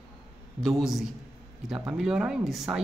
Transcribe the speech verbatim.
doze. E dá para melhorar ainda. Isso aí